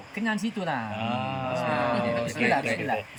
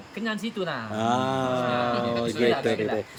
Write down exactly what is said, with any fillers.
Kenyan situ lah. Ah, gitu.